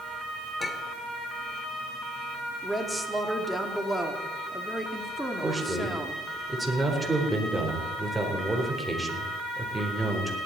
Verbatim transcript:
Red slaughter down below, a very infernal Firstly, sound. It's enough to have been done without the mortification of being known to